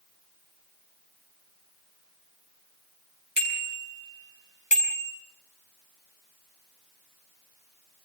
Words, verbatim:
(no speech)